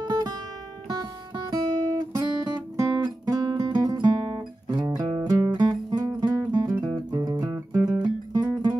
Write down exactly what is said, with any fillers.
(no speech)